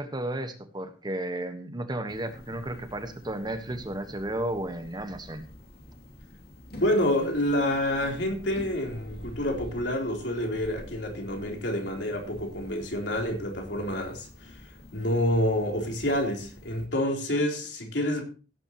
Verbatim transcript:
todo esto? Porque no tengo ni idea, porque no creo que aparezca todo en Netflix o en H B O o en Amazon. Bueno, la gente en cultura popular lo suele ver aquí en Latinoamérica de manera poco convencional en plataformas no oficiales. Entonces, si quieres